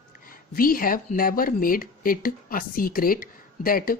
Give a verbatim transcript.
We have never made it a secret that